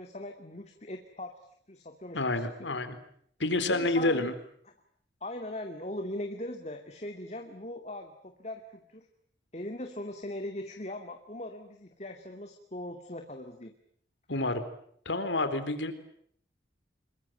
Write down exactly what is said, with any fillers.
sana lüks bir et parçası satıyormuş. Aynen, aynen. Bir gün seninle gidelim. Aynen aynen olur, yine gideriz de şey diyeceğim, bu abi popüler kültür elinde sonunda seni ele geçiriyor ama umarım biz ihtiyaçlarımız doğrultusunda kalırız diye. Umarım. Tamam abi, bir gün